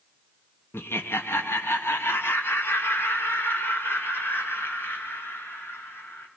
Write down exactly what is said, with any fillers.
(no speech)